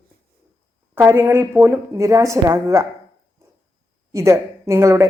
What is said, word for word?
കാര്യങ്ങളിൽ പോലും നിരാശരാകുക. ഇത് നിങ്ങളുടെ